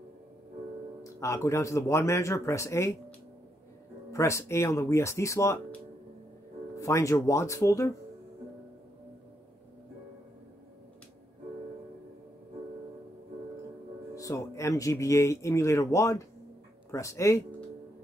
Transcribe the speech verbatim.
Uh, go down to the wand manager, press A. Press A on the WeSD slot. Find your W A Ds folder. So M G B A emulator W A D. Press A.